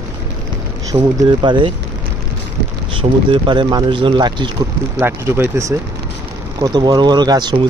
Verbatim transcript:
সমুদ্রের পাড়ে সমুদ্রের পাড়ে মানুষজন লাকড়ি লাকড়ি টোপাইতেছে। কত বড় বড় গাছ সমুদ্র